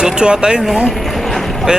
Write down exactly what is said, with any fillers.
Ocho ata yun, no?